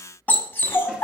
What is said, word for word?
(no speech)